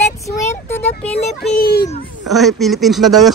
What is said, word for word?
Let's swim to the Philippines! Ay, Philippines na daw.